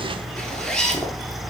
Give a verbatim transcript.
(no speech)